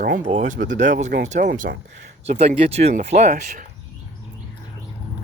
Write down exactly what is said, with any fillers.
own voice, but the devil's going to tell them something. So if they can get you in the flesh,